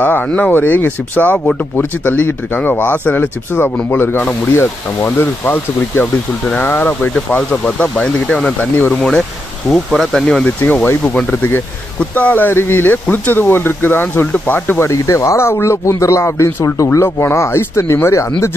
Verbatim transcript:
அண்ணா ஒரே இங்க சிப்ஸா போட்டு பொரிச்சு தள்ளிக்கிட்டு இருக்காங்க. வாசனையில சிப்ஸ் சாப்பிடணும் போல இருக்கு, ஆனா முடியாது. நம்ம வந்து ஃபால்ஸ் குளிக்க அப்படின்னு சொல்லிட்டு நேராக போயிட்டு ஃபால்ஸை பார்த்தா பயந்துகிட்டே வந்து தண்ணி வருமோன்னு சூப்பரா தண்ணி வந்துச்சுங்க. வைப்பு பண்றதுக்கு குத்தால அருவியிலே குளிச்சது போல் இருக்குதான்னு சொல்லிட்டு பாட்டு பாடிக்கிட்டே வாடா உள்ள பூந்துடலாம் அப்படின்னு சொல்லிட்டு உள்ள போனா ஐஸ் தண்ணி மாதிரி அந்த